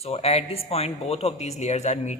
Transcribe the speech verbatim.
So at this point both of these layers are meeting.